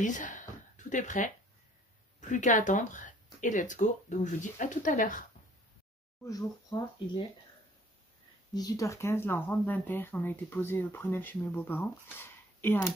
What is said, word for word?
Tout est prêt, plus qu'à attendre et let's go. Donc je vous dis à tout à l'heure. Je vous reprends, il est dix-huit heures quinze, là on rentre d'Inter, on a été posé Prunelle chez mes beaux-parents. Et à